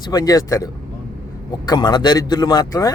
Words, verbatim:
పనిచేస్తాడు. ఒక్క మన దరిద్రులు మాత్రమే